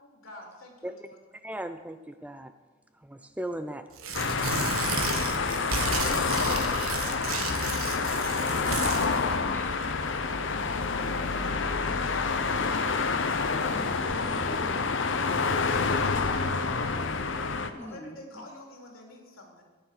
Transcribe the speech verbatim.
Amen. Thank you, God. I was feeling that. When do they call you only when they need something?